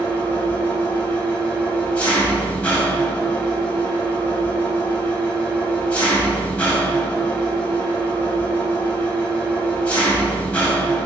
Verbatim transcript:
(no speech)